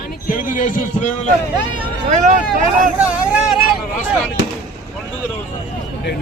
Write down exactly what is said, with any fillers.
తెలుగుదేశం శ్రేణుల రాష్ట్రానికి పండుగ రోజు